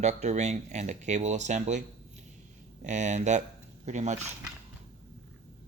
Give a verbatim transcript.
conductor ring and the cable assembly, and that pretty much